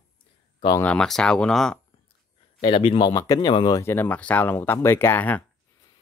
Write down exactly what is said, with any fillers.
Còn à, mặt sau của nó đây là pin một mặt kính nha mọi người, cho nên mặt sau là một tám B K ha.